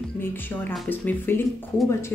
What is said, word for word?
make sure आप इसमें filling खूब अच्छे